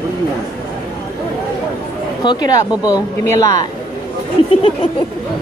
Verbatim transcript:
What do you want? Hook it up, boo-boo. Give me a lot.